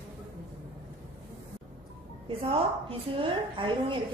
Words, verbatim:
그래서 빗을 가위롱에 이렇게